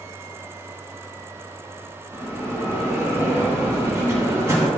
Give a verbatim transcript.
(no speech)